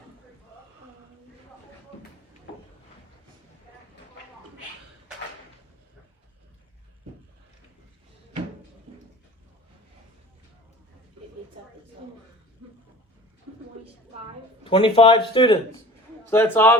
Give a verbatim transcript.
twenty-five students. So that's obvious.